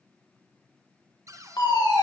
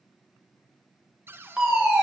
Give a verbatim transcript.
(no speech)